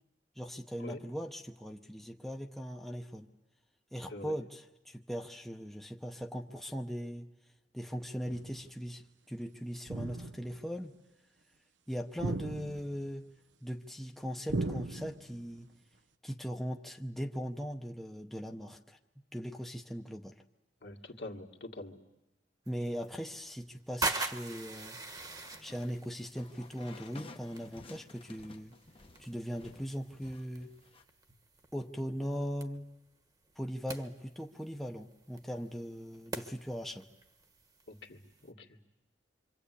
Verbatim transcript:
Genre, si tu as une Apple Oui, Watch, tu pourras l'utiliser qu'avec un, un iPhone. c'est vrai. AirPod, tu perds, je, je sais pas, cinquante pour cent des, des fonctionnalités si tu l'utilises tu l'utilises sur un autre téléphone. Il y a plein de, de petits concepts comme ça qui, qui te rendent dépendant de, le- de la marque, de l'écosystème global. Ouais, totalement, totalement. Mais après, si tu passes chez, euh, chez un écosystème plutôt Android, tu as un avantage que tu, tu deviens de plus en plus autonome, polyvalent, plutôt polyvalent en termes de, de futur achat. Ok, ok.